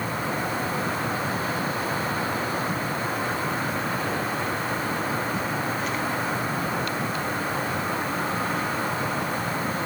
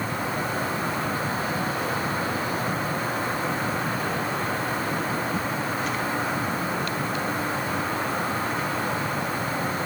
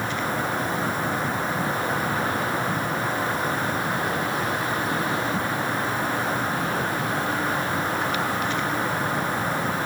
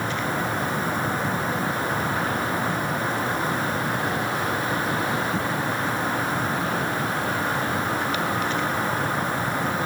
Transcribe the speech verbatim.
(no speech)